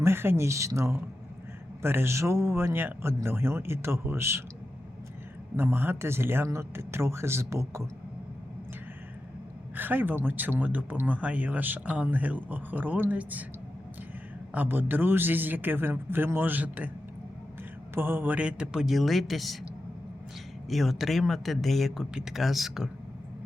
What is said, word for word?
механічного пережовування одного і того ж. Намагатись глянути трохи збоку. Хай вам у цьому допомагає ваш ангел-охоронець або друзі, з якими ви можете поговорити, поділитись і отримати деяку підказку.